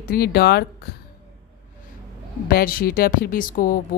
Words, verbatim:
इतनी dark bed sheet है, फिर भी इसको